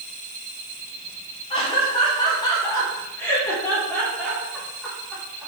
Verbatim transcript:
(no speech)